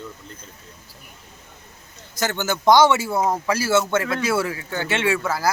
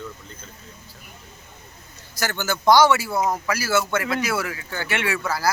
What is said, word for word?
பள்ளி கல்வித்துறை அமைச்சர். சார், இப்போ இந்த பாவடிவம் பள்ளி வகுப்பறை பற்றி ஒரு கேள்வி எழுப்புறாங்க.